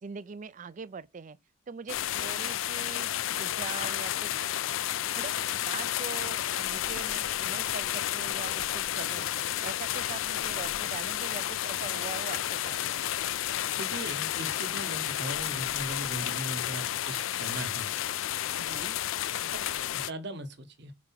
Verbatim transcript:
ज़िंदगी में आगे बढ़ते हैं, तो मुझे थोड़ी-सी सुझाव या फिर थोड़े बात जो मुझे मैं नोट कर सकूँ या उसको करूँ, ऐसा कुछ आप मुझे रोशनी डालेंगे या कुछ ऐसा हुआ हो आपके साथ में? देखिए, बिल्कुल भी मैं बता रहा हूँ जैसे मेरी ज़िंदगी में अगर आपको कुछ करना है, जी, ज़्यादा मत सोचिए।